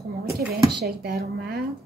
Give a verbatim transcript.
خب موقعی که به این شکل در اومد